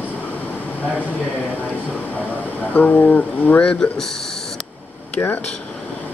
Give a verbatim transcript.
Red scat.